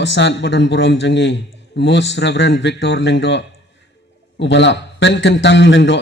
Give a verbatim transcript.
Saat bodon borom jengi Most Reverend Victor Lengdo Ubala pen kentang Lengdo